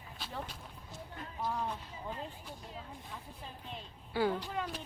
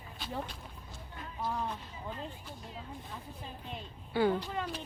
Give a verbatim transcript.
역, 아, 어렸을 때 내가 한 다섯 살 때 응. 동그라미